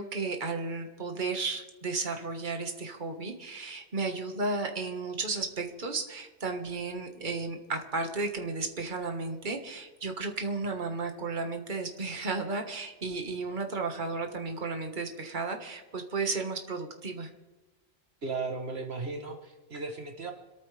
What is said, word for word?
que al poder desarrollar este hobby me ayuda en muchos aspectos. También, em, aparte de que me despeja la mente, yo creo que una mamá con la mente despejada y y una trabajadora también con la mente despejada, pues puede ser más productiva. Claro, me lo imagino. Y definitivamente